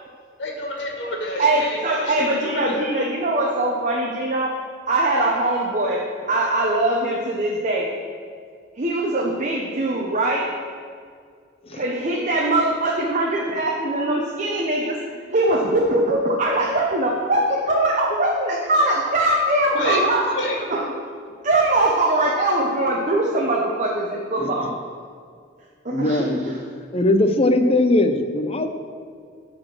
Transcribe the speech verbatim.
They do what they do with their Hey, so, hey, but you know, Gina, you know what's so funny, Gina? I had a homeboy. I, I love him to this day. He was a big dude, right? And hit that motherfucking hundred passing and them skinny niggas. He was. I got nothing to fucking going on. What the kind of goddamn thing? That motherfucker right there was going through some motherfuckers in football. Right. And then the funny thing is, when I